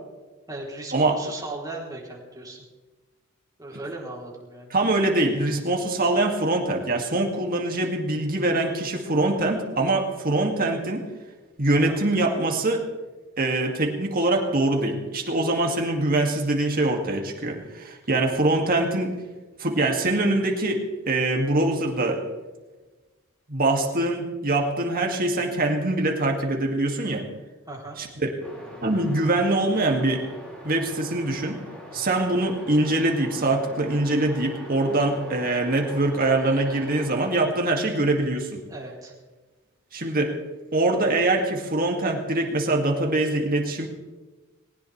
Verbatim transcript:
Evet, response'u Ama sağlayan backend diyorsun. Ö öyle mi anladım yani? tam öyle değil. Response'u sağlayan frontend. Yani son kullanıcıya bir bilgi veren kişi frontend ama frontend'in yönetim yapması e, teknik olarak doğru değil. İşte o zaman senin o güvensiz dediğin şey ortaya çıkıyor. Yani frontend'in yani senin önündeki e, browser'da bastığın, yaptığın her şeyi sen kendin bile takip edebiliyorsun ya. Aha. Şimdi güvenli olmayan bir web sitesini düşün. Sen bunu incele deyip, sağ tıkla incele deyip oradan e, network ayarlarına girdiğin zaman yaptığın her şeyi görebiliyorsun. Evet. Şimdi orada eğer ki frontend direkt mesela database ile iletişim